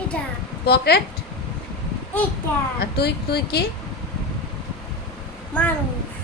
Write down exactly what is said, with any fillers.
এটা পকেট এটা আর তুই তুই কি মানুষ